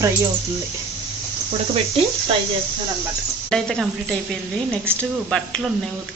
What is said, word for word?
Fry అవుతుంది. ఉడకబెట్టి fry చేస్తాను అనమాట. అయితే కంప్లీట్ అయిపోయింది. నెక్స్ట్ బట్టలు ఉన్నాయి